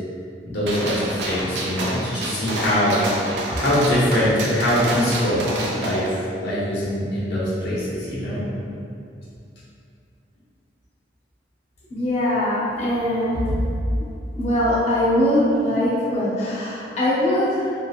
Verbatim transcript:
those types of things, you know, to just see how how different and how peaceful life life is in in those places, you know. Yeah, and well, I would like, well, I would